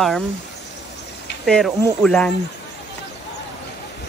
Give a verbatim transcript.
farm pero umuulan.